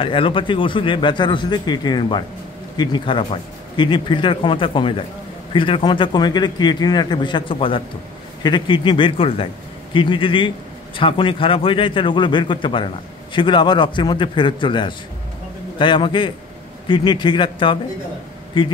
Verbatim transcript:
আর allopathic ওষুধে ব্যথার ওষুধে ক্রিয়েটিনিন বাড়ে, কিডনি খারাপ হয়, কিডনি ফিল্টার ক্ষমতা কমে দেয়। ফিল্টার ক্ষমতা কমে গেলে ক্রিয়েটিনিন একটা বিষাক্ত পদার্থ, সেটা কিডনি বের করে দেয়। কিডনি যদি ছাঁকুনি খারাপ হয়ে যায় তাহলে ওগুলো বের করতে পারে না, সেগুলো আবার রক্তের মধ্যে ফেরত চলে আসে। তাই আমাকে কিডনি ঠিক রাখতে হবে।